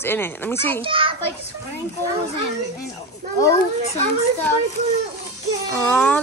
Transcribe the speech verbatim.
in it. Let me see. Like sprinkles and, and oats and stuff. Oh,